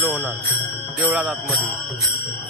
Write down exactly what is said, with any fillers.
होणार देवळात आतमध्ये।